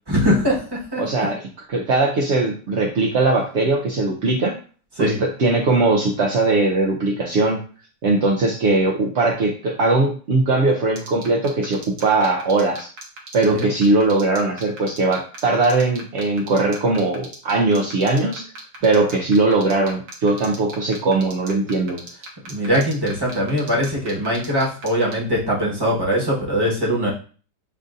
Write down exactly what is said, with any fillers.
O sea, c- cada que se replica la bacteria o que se duplica, pues Sí. t- tiene como su tasa de, de duplicación. Entonces, que u- para que c- haga un, un cambio de frame completo que se ocupa horas, pero que Sí. sí lo lograron hacer, pues que va a tardar en, en correr como años y años, pero que sí lo lograron. Yo tampoco sé cómo, no lo entiendo. Mirá qué interesante. A mí me parece que el Minecraft obviamente está pensado para eso, pero debe ser uno